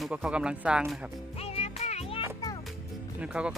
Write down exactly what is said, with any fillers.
นู่นก็เขากำลังสร้างนะครับนู่นเขาก็